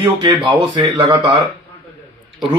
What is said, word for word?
के भावों से लगातार